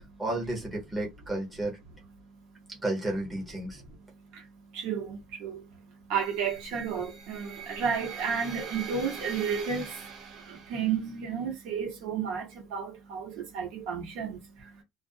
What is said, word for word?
All this reflect culture, cultural teachings. True, true. Architecture, of- um, right, and those little s- things, you know, say so much about how society functions.